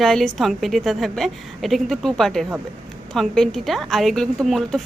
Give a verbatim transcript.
Stylish থং পেন্টিটা থাকবে। এটা কিন্তু টু পার্টের হবে থং পেন্টিটা, আর এগুলো কিন্তু মূলত